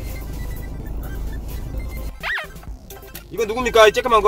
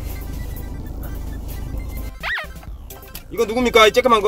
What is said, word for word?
이건 누굽니까? 이 쬐끄만 거?